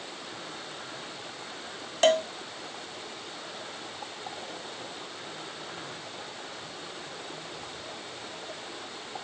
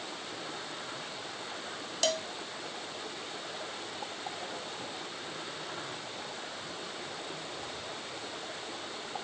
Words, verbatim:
(no speech)